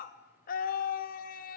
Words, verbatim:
(no speech)